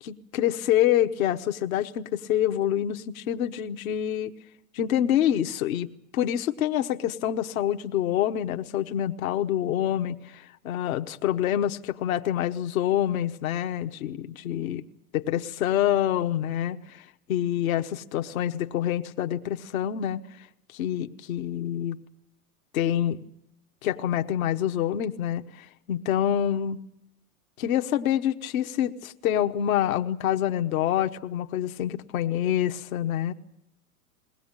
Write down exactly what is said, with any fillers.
que crescer, que a sociedade tem que crescer e evoluir no sentido de, de, de entender isso. E por isso tem essa questão da saúde do homem, né, da saúde mental do homem, uh, dos problemas que acometem mais os homens, né, de, de depressão, né, e essas situações decorrentes da depressão, né, que, que, tem, que acometem mais os homens, né. Então, queria saber de ti se, se tem alguma, algum caso anedótico, alguma coisa assim que tu conheça, né?